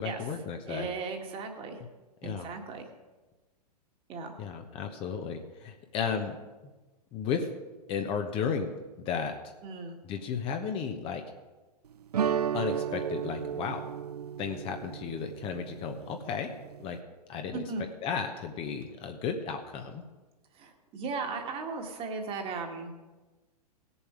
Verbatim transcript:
back to work Yes, the next day. exactly, Yeah. exactly. Yeah. Yeah, absolutely. Um, with and or during that, Mm. did you have any, like, unexpected, like, wow, things happened to you that kinda made you go, "Okay," like, "I didn't Mhm. expect that to be a good outcome." Yeah, I I will say that, um